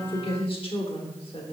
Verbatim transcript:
Forget his children, said